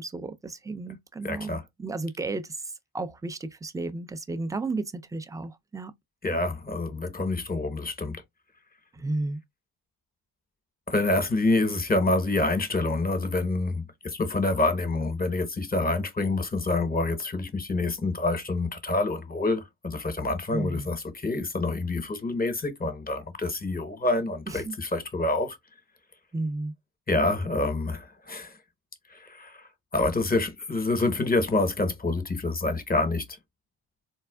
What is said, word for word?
So, deswegen, Ja, genau. klar. Also, Geld ist auch wichtig fürs Leben, deswegen darum geht's natürlich auch, ja. Ja, also, wir kommen nicht drum rum, das stimmt. Mhm. Aber in erster Linie ist es ja mal so die Einstellung, ne? Also, wenn jetzt nur von der Wahrnehmung, wenn du jetzt nicht da reinspringen musst und sagen: „Boah, jetzt fühle ich mich die nächsten drei Stunden total unwohl.“ Also, vielleicht am Anfang, wo du Mhm. sagst: „Okay, ist dann noch irgendwie fusselmäßig“ und dann kommt der C E O rein und regt sich vielleicht drüber auf. Mhm. Ja, ähm aber das ist ja sch das empfinde ich erst mal als ganz positiv, dass es eigentlich gar nicht